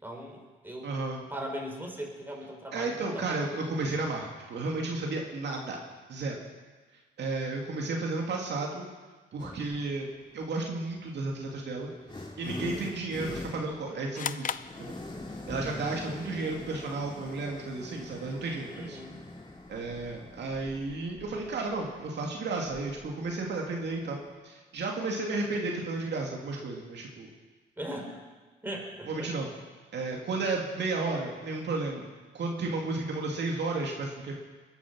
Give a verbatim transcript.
Então, eu Aham. parabenizo você, porque realmente é um É, trabalho então, cara, importante. eu eu comecei na marra. Tipo, eu realmente não sabia nada. Zero. É, eu comecei a fazer ano passado porque eu gosto muito das atletas dela e ninguém tem dinheiro pra ficar pagando co- a edição de custo. Ela já gasta muito dinheiro com personal, com a mulher, muitas vezes assim, sabe? Ela não tem dinheiro pra isso. É, aí eu falei, cara, não, eu faço de graça. Aí tipo, eu comecei a fazer, aprender e tal. Já comecei a me arrepender de ter feito de graça algumas coisas, mas tipo, não vou mentir não. É, quando é meia hora, nenhum problema. Quando tem uma música que demorou seis horas, parece que